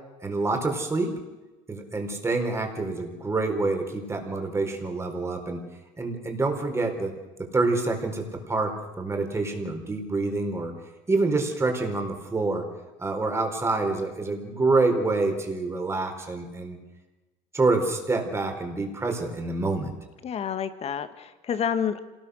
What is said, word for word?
and lots of sleep is, and staying active is a great way to keep that motivational level up. And and, and don't forget that the thirty seconds at the park for meditation or deep breathing or even just stretching on the floor uh, or outside is a, is a great way to relax and, and sort of step back and be present in the moment. Yeah, I like that. Because I'm